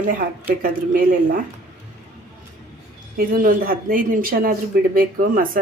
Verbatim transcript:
ಮೇಲೆ ಹಾಕಬೇಕಾದ್ರ ಮೇಲೆಲ್ಲ ಇದನ್ನೊಂದು ಹದಿನೈದು ನಿಮಿಷನಾದರೂ ಬಿಡಬೇಕು ಮಸಾಲೆ